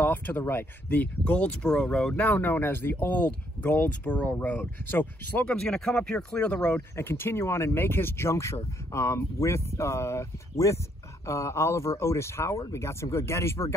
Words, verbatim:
Off to the right, the Goldsboro Road, now known as the Old Goldsboro Road. So Slocum's going to come up here, clear the road, and continue on and make his juncture um, with uh, with uh, Oliver Otis Howard. We got some good Gettysburg